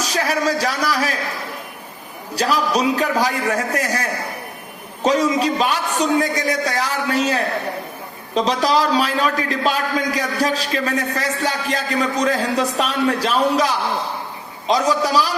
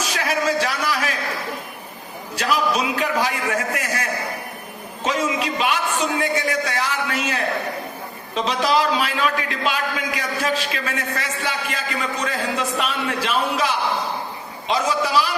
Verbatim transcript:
शहर में जाना है जहां बुनकर भाई रहते हैं, कोई उनकी बात सुनने के लिए तैयार नहीं है, तो बतौर माइनॉरिटी डिपार्टमेंट के अध्यक्ष के मैंने फैसला किया कि मैं पूरे हिंदुस्तान में जाऊंगा और वो तमाम